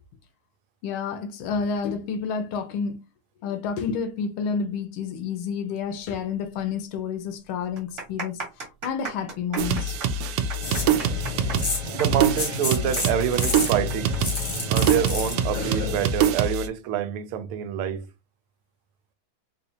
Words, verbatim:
Yeah, it's uh, the, the people are talking. Uh, talking to the people on the beach is easy. They are sharing the funny stories, the traveling experience, and the happy moments. The mountain shows that everyone is fighting on their own uphill battle. Everyone is climbing something in life.